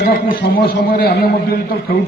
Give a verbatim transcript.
ସମୟ ସମୟରେ ଆମେ ମଧ୍ୟ ଯେତେବେଳେ ଖେଳୁ